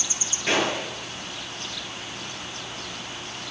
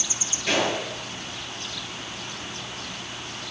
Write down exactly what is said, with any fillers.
(no speech)